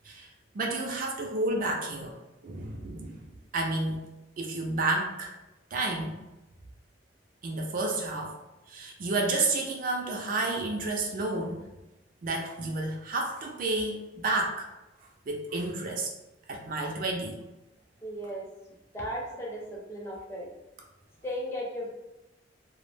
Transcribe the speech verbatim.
But you have to hold back here. I mean, if you bank time in the first half, you are just taking out a high interest loan that you will have to pay back with interest at mile twenty. Yes, that's the discipline of it. Staying at your